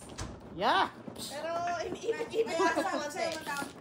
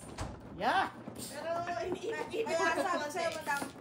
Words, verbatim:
Ya. Pero ini ini biasa loh, saya undang